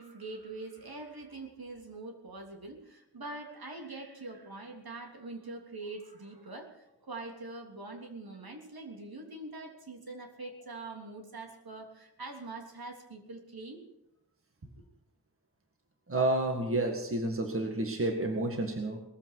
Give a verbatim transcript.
gateways, everything feels more possible. But I get your point that winter creates deeper, quieter bonding moments. Like, do you think that season affects our moods as per as much as people claim? Um, yes, seasons absolutely shape emotions, you know.